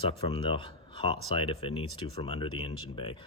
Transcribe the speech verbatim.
suck from the hot side if it needs to from under the engine bay.